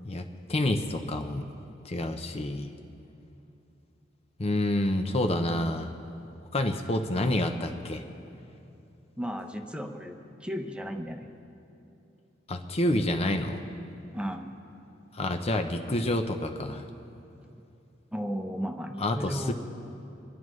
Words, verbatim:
いや、テニスとかも違うし。うーん、そうだな。他にスポーツ何があったっけ？まあ、実はこれ、球技じゃないんだよね。あ、球技じゃないの？うん。あ、じゃあ陸上とかか。おー、まあまあ、あと陸上。す